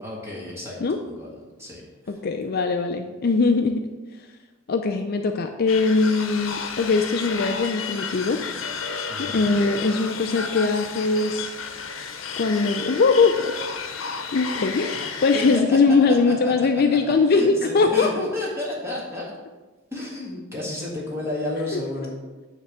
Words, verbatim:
Ok, exacto, ¿No? igual, sí. Ok, vale, vale. Ok, me toca. Em, ok, esto es un verbo en infinitivo. Eh, es una cosa que haces cuando... Pues esto es más- mucho más difícil con cinco. Casi se te cuela ya lo seguro.